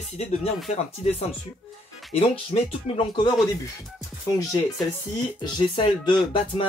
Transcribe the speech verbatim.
décidé de venir vous faire un petit dessin dessus. Et donc je mets toutes mes blank covers au début. Donc j'ai celle-ci, j'ai celle de Batman